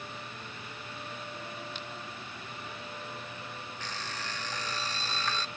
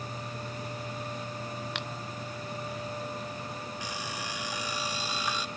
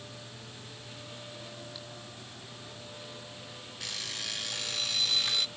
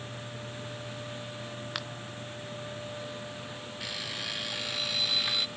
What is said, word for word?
(no speech)